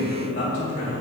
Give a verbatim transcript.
not to drown.